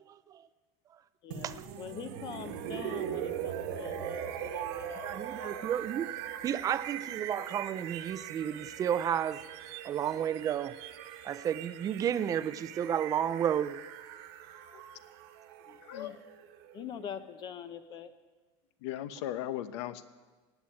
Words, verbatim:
Yeah, when he calms down, when he comes down. He, I think he's a lot calmer than he used to be, but he still has a long way to go. I said, you, you get in there, but you still got a long road. You know Doctor John, your face. Yeah, I'm sorry, I was downstairs.